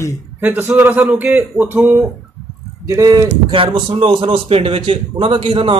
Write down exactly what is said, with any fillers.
फिर दसो जरा सानू कि उथों ਜਿਹੜੇ ਗੈਰ ਮੁਸਲਿਮ ਲੋਕ ਸਨ ਉਸ ਪਿੰਡ ਵਿੱਚ ਉਹਨਾਂ ਦਾ ਕਿਸੇ ਦਾ ਨਾਮ